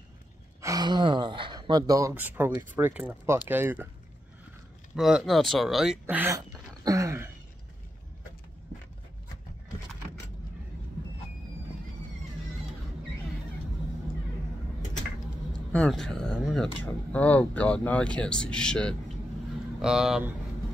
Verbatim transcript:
My dog's probably freaking the fuck out, but that's alright. Okay, I'm gonna turn. Oh god, now I can't see shit. Um.